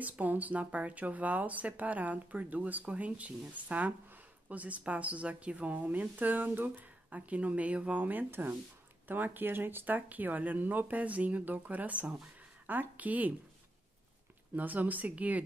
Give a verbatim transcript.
pontos na parte oval, separado por duas correntinhas, tá? Os espaços aqui vão aumentando, aqui no meio vão aumentando. Então, aqui a gente tá aqui, olha, no pezinho do coração. Aqui, nós vamos seguir